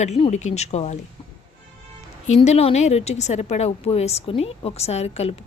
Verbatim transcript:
గడ్డలను ఉడికించుకోవాలి. ఇందులోనే రుచికి సరిపడా ఉప్పు వేసుకుని ఒకసారి కలుపు